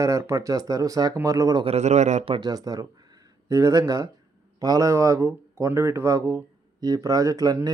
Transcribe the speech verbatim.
ఏర్పాటు చేస్తారు. శాఖమూరులో కూడా ఒక రిజర్వాయర్ ఏర్పాటు చేస్తారు. ఈ విధంగా పాలవాగు, కొండవీటి వాగు ఈ ప్రాజెక్టులన్నీ